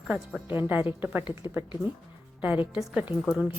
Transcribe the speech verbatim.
काचपट्टी आणि डायरेक्ट पाटीतली पट्टी मी डायरेक्टच कटिंग करून घे.